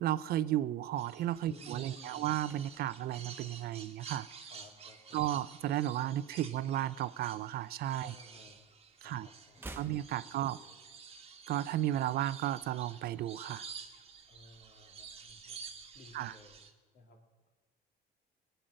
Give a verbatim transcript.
เราเคยอยู่หอที่เราเคยอยู่ อะไรอย่างเงี้ย ว่าบรรยากาศอะไรมันเป็นยังไง อย่างเงี้ยค่ะ อะฮะ ก็จะได้แบบว่านึกถึงวันวานเก่า ๆ อะค่ะ ใช่ เออ ค่ะ ก็มีโอกาสก็ ก็ถ้ามีเวลาว่างก็จะลองไปดูค่ะ เออ ๆ ๆ อือฮึ ดีคจั่ะ งเลยนะครับ